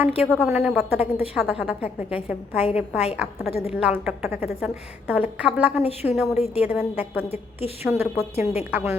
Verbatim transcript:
কারণ কেউ কেউ মানে ভর্তাটা কিন্তু সাদা সাদা ফ্যাক ফেঁকে আছে। ভাইরে ভাই, আপনারা যদি লাল টকটকা খেতে চান তাহলে খাবলাখানি শুকনো মরিচ দিয়ে দেবেন, দেখবেন যে কি সুন্দর পশ্চিম দিক আগুন